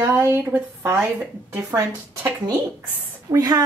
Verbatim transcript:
dyed with five different techniques. We have